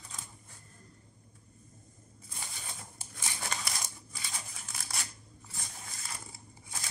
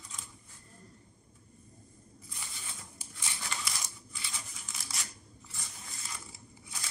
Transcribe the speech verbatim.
(no speech)